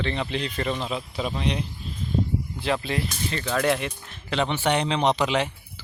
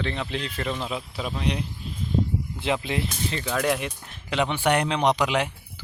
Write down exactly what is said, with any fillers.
Ring आपली ही फिरवणार आहोत. तर आपण हे जे आपले हे गाडे आहेत त्याला आपण सहा एम एम वापरला आहे.